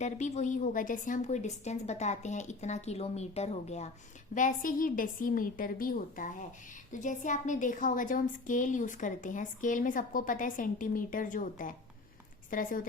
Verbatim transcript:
Metre भी वही होगा, जैसे हम कोई डिस्टेंस बताते हैं इतना किलोमीटर हो गया, वैसे ही डेसीमीटर भी होता है। तो जैसे आपने देखा होगा जब हम स्केल यूज करते हैं, स्केल में सबको पता है सेंटीमीटर जो होता है इस तरह से होता है,